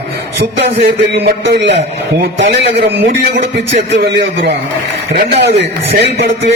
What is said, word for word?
சுத்தம் செய்யறதுக்கு மட்டும் இல்ல, உன் தலையில இருக்கிற முடிய கூட பிச்சை எடுத்து வெளியே வந்துருவான். ரெண்டாவது, செயல்படுத்தவே